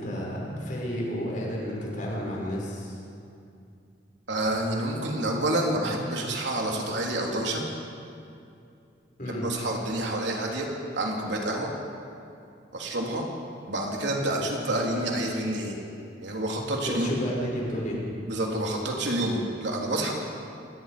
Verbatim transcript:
فايق وقادر إن أنت تتعامل مع الناس؟ آه يعني ممكن أولا ما بحبش أصحى على صوت عالي أو دوشة. بحب إمم. أصحى والدنيا حواليا هادية، أعمل كوباية قهوة أشربها، بعد كده أبدأ أشوف بقى يومي عايز مني إيه. يعني ما بخططش تقعد تشغّل اليوم. أغاني وتقول إيه؟ بالظبط ما بخططش اليوم، لا أنا بصحى